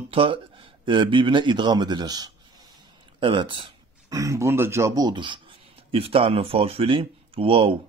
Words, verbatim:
ta e, birbirine idgam edilir. Evet. Bunun da cevabı odur. İfta'nın faul fiili vav